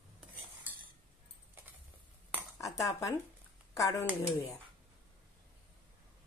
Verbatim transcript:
आता आपण काढून घेऊया।